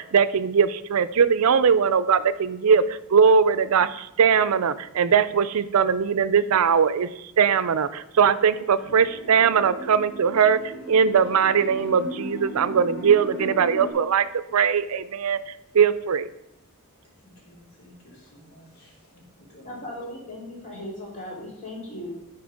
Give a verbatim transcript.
that can give strength. You're the only one, oh God, that can give, glory to God, stamina. And that's what she's going to need in this hour is stamina. So I thank you for fresh stamina coming to her in the mighty name of Jesus. I'm going to yield. If anybody else would like to pray, amen, feel free. Father, we thank you, praise, oh God. We thank you